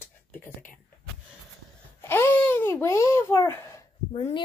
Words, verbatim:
because I can. Anyway, we're, we're near